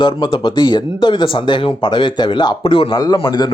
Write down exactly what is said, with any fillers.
தர்மத்தை பற்றி எந்தவித சந்தேகமும் படவே தேவையில்லை. அப்படி ஒரு நல்ல மனிதன்